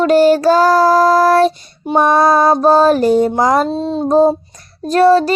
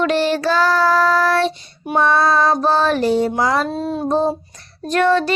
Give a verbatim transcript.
করে গায়, মা বলে মানব যদি